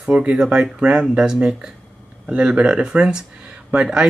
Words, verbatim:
four gigabyte RAM does make a little bit of difference, but I